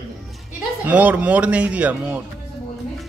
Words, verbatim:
मोर मोर नहीं दिया मोर।